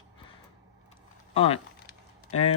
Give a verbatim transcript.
Alright. And